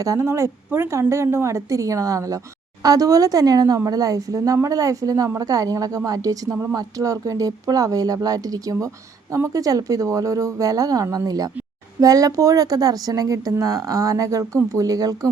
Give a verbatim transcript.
കാരണം നമ്മൾ എപ്പോഴും കണ്ട് കണ്ടും അടുത്തിരിക്കണതാണല്ലോ. അതുപോലെ തന്നെയാണ് നമ്മുടെ ലൈഫിൽ നമ്മുടെ ലൈഫിൽ നമ്മുടെ കാര്യങ്ങളൊക്കെ മാറ്റി വെച്ച് നമ്മൾ മറ്റുള്ളവർക്ക് വേണ്ടി എപ്പോഴും അവൈലബിൾ ആയിട്ടിരിക്കുമ്പോൾ നമുക്ക് ചിലപ്പോൾ ഇതുപോലെ ഒരു വില കാണണമെന്നില്ല. വല്ലപ്പോഴൊക്കെ ദർശനം കിട്ടുന്ന ആനകൾക്കും പുലികൾക്കും